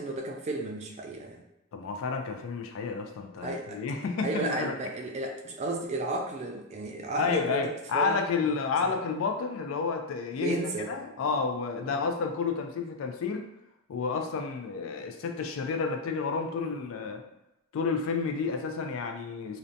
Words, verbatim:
انه ده كان فيلم مش حقيقه يعني. طب ما هو فعلا كان فيلم مش حقيقي اصلا، انت أي- ليه؟ ايوه لا عارف بقى- لا مش قصدي العقل، يعني عقلك ايوه دلوقتي ايوه، بتتفرج. عقلك ال... عقلك الباطن اللي هو ت- يهدى بينسى. كده، اه، وده اصلا كله تمثيل في تمثيل. واصلا الست الشريره اللي بتجري وراهم طول ال... طول الفيلم دي اساسا يعني